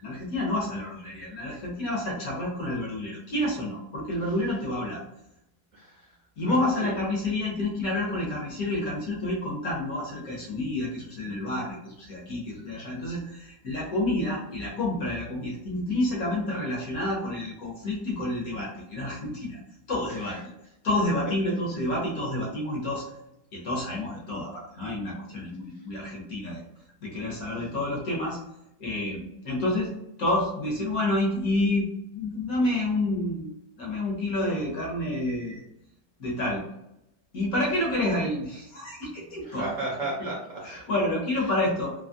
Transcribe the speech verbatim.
En Argentina no vas a la verdulería, en Argentina vas a charlar con el verdulero, quieras o no, porque el verdulero te va a hablar. Y vos vas a la carnicería y tenés que ir a hablar con el carnicero y el carnicero te va a ir contando acerca de su vida, qué sucede en el barrio, qué sucede aquí, qué sucede allá. Entonces, la comida y la compra de la comida está intrínsecamente relacionada con el conflicto y con el debate, que en Argentina todo es debate. Todo es debatible, todo se debate y todos debatimos y todos, y todos sabemos de todo aparte, ¿no? Hay una cuestión muy, muy argentina de, de querer saber de todos los temas. Eh, entonces, todos dicen, bueno, y, y dame, un, dame un kilo de carne de, de tal. ¿Y para qué lo querés ahí? ¿Qué tipo? Bueno, lo quiero para esto.